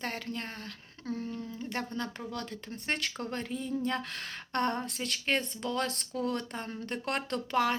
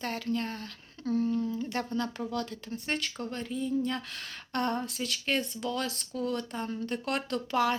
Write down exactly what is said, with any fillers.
майстерня, де вона проводить там свічковаріння, свічки з воску, там декор до Пасхи.